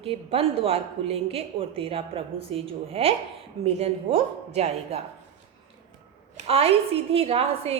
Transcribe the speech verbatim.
के बंद द्वार खुलेंगे और तेरा प्रभु से जो है मिलन हो जाएगा। आई सीधी राह से